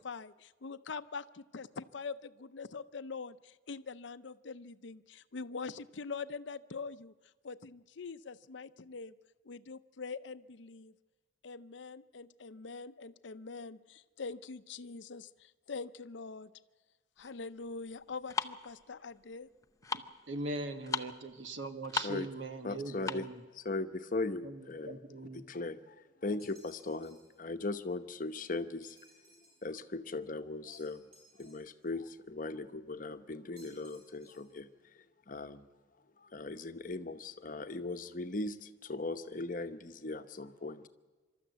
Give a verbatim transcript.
cry. We will come back to testify of the goodness of the Lord in the land of the living. We worship you, Lord, and adore you. For it's in Jesus' mighty name we do pray and believe. Amen and amen and amen. Thank you, Jesus. Thank you, Lord. Hallelujah. Over to you, Pastor Ade. Amen. Amen. Thank you so much. Sorry, amen. Pastor Ade. Sorry, before you uh, declare, thank you, Pastor Han. I just want to share this uh, scripture that was uh, in my spirit a while ago, but I've been doing a lot of things from here. Uh, uh, it's in Amos. Uh, it was released to us earlier in this year at some point.